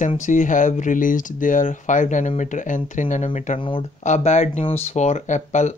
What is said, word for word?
T S M C have released their five nanometer and three nanometer node. A bad news for Apple